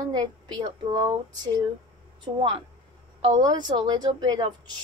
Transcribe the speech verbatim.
it below to, to one. Although it's a little bit of